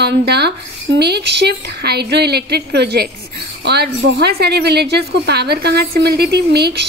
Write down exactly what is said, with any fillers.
From the make shift hydro electric projects. और बहुत सारे विलेजेस को पावर कहाँ से मिलती थी? मेक